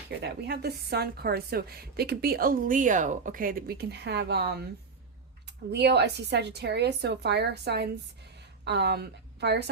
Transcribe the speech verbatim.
hear that. We have the Sun card, so they could be a Leo, okay? That we can have um Leo. I see Sagittarius, so fire signs, um fire signs